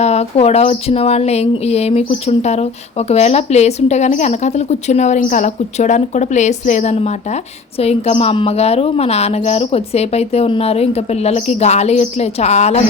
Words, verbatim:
కూడా వచ్చిన వాళ్ళు ఏం ఏమి కూర్చుంటారు. ఒకవేళ ప్లేస్ ఉంటే కనుక వెనకాతలు కూర్చునేవారు, ఇంకా అలా కూర్చోడానికి కూడా ప్లేస్ లేదనమాట. సో ఇంకా మా అమ్మగారు మా నాన్నగారు కొద్దిసేపు అయితే ఉన్నారు. ఇంకా పిల్లలకి గాలి ఇట్లే చాలా